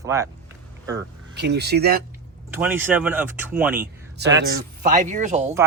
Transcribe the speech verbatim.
flat. Or can you see that? twenty-seven of twenty. So that's they're five years old. Five